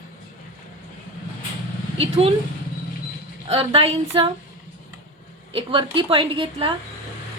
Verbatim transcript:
इथून अर्धा इंच एक वरती पॉइंट घेतला,